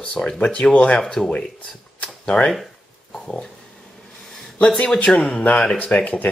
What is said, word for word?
Swords, but you will have to wait. Alright? Cool. Let's see what you're not expecting to